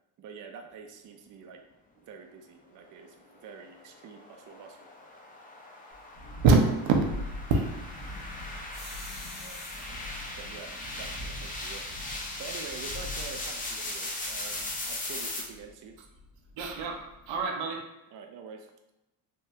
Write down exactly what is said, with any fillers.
But yeah, that place seems to be like very busy. Like it's very extreme hustle hustle. But yeah, that's essentially it. But anyway, we're going to taxi anyway. Um, I'm sure we'll speak again soon. Yeah, yeah. All right, buddy. All right, no worries.